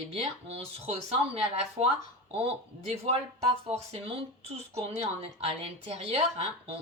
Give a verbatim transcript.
eh bien, on se ressemble, mais à la fois, on dévoile pas forcément tout ce qu'on est en, à l'intérieur. Hein. On,